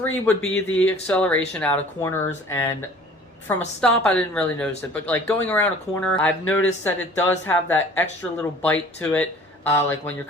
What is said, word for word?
Three would be the acceleration out of corners, and from a stop I didn't really notice it, but like going around a corner, I've noticed that it does have that extra little bite to it, uh, like when you're